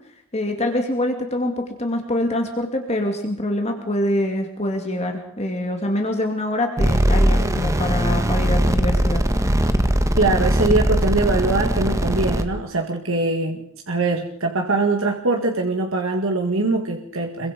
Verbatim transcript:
Eh, tal vez igual y te toma un poquito más por el transporte, pero sin problema puedes, puedes llegar. Eh, o sea, menos de una hora te, te harían como para, para ir a tu universidad. Claro, ahí sería cuestión de evaluar qué me conviene, ¿no? O sea, porque, a ver, capaz pagando transporte termino pagando lo mismo que, que